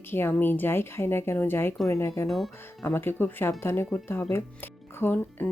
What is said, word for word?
খেয়ে আমি যাই খাই না কেন, যাই করি না কেন, আমাকে খুব সাবধানে করতে হবে। এখন